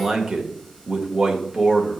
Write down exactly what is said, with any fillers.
blanket with white border.